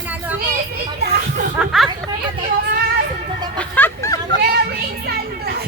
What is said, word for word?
Please sit down. If you are wearing sunglasses.